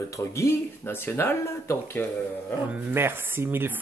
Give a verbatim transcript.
notre Guy national. Donc, euh, merci mille fois.